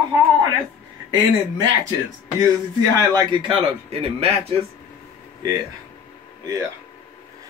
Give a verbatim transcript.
Oh, that's, and it matches. You see how I like it kind of, and it matches? Yeah. Yeah.